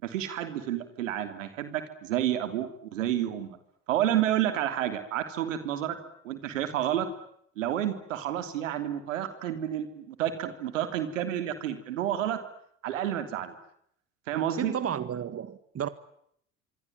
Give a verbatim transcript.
مفيش حد في العالم هيحبك زي ابوك وزي امك. فهو لما يقول لك على حاجه عكس وجهه نظرك وانت شايفها غلط، لو انت خلاص يعني متيقن من المتيقن متيقن كامل اليقين ان هو غلط، على الاقل ما تزعلش. فاهم قصدي؟ اكيد طبعا. ده